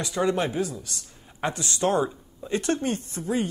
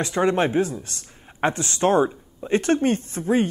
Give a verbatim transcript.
I started my business. At the start, it took me three